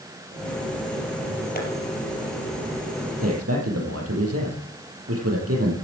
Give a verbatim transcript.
They expected the boy to resist, which would have given